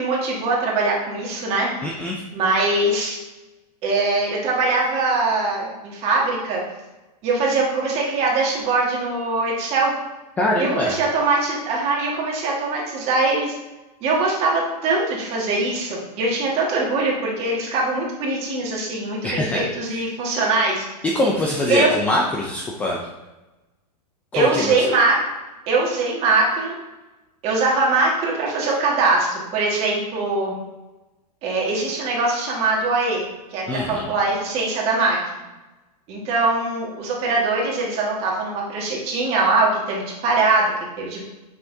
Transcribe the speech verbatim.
motivou a trabalhar com isso, né, Mm-mm. mas, eh, eu trabalhava em fábrica e eu fazia eu comecei a criar dashboard no Excel, e eu Caramba! comecei a automati aham, e eu comecei a automatizar eles, e eu gostava tanto de fazer isso, e eu tinha tanto orgulho, porque eles ficavam muito bonitinhos, assim, muito bem feitos e funcionais. E como que você E fazia? Com eu macros? Desculpa. Eu Como que usei você ma eu usei macro, eu usava macro pra fazer o cadastro. Por exemplo, eh, existe um negócio chamado OAE, que é pra Uhum. calcular a eficiência da máquina. Então, os operadores, eles anotavam numa pranchetinha lá o que teve de parado, o que teve de